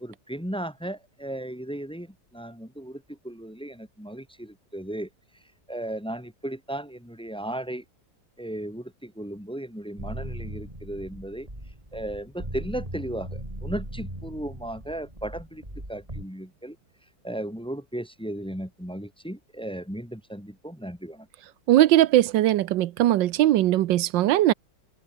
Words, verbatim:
ஒரு பெண்ணாக அ இதை இதை நான் வந்து உடுத்திக் கொள்வதிலே எனக்கு மகிழ்ச்சி இருக்கிறது. அ நான் இப்படித்தான் என்னுடைய ஆடை அ உடுத்திக் கொள்ளும்போது என்னுடைய மனநிலை இருக்கிறது என்பதை அ ரொம்ப தெள்ளத் தெளிவாக, உணர்ச்சி பூர்வமாக படம் பிடித்து காட்டியுள்ளீர்கள். அ உங்களோடு பேசியதில் எனக்கு மகிழ்ச்சி. அ மீண்டும் சந்திப்போம். நன்றி, வணக்கம். உங்க கிட்ட பேசினது எனக்கு மிக்க மகிழ்ச்சி. மீண்டும் பேசுவோங்க. ந